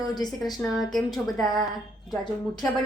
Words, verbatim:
જય શ્રી કૃષ્ણ. કેમ છો બધા? જો આજે મુઠિયા